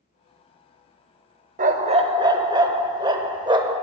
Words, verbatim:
(no speech)